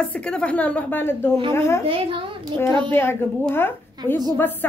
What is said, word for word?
بس كده، فاحنا هنروح بقى ندهم لها ويا رب يعجبوها ويجوا بس